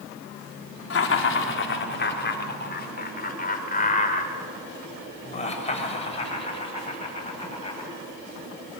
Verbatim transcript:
(no speech)